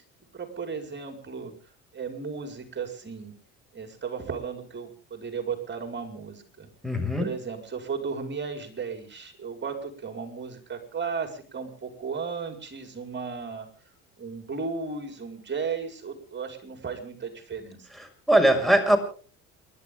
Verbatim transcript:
Para, por exemplo, eh, música assim, eh, você estava falando que eu poderia botar uma música. Por Uhum. exemplo, se eu for dormir às dez, eu boto o quê? Uma música clássica, um pouco antes, uma um blues, um jazz, ou ou acho que não faz muita diferença? Olha, a a